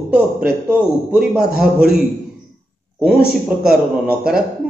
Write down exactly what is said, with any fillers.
भूत प्रेत उपरी बाधा भली कौन प्रकार नकारात्मक